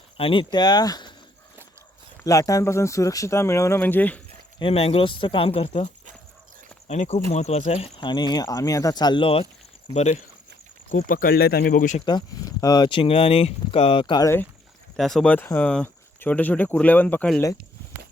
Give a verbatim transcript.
आणि त्या लाटांपासून सुरक्षितता मिळवणं म्हणजे हे मँग्रोव्सचं काम करतं आणि खूप महत्त्वाचं आहे. आणि आम्ही आता चाललो आहोत. बरे खूप पकडले आहेत आम्ही बघू शकता. चिंगळं आणि का काळे त्यासोबत छोटे छोटे कुर्ले पण पकडले आहेत.